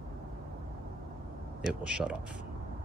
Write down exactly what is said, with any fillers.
it will shut off.